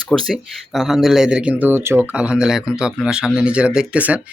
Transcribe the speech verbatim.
করছি। আলহামদুলিল্লাহ এদের কিন্তু চোখ আলহামদুলিল্লাহ এখন তো আপনারা সামনে নিজেরা দেখতেছেন।